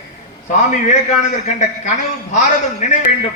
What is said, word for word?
சுவாமி விவேகானந்தர் கண்ட கனவு பாரதம் நினைவு வேண்டும்.